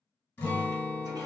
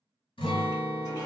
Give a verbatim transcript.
(no speech)